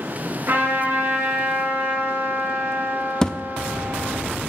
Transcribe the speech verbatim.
(no speech)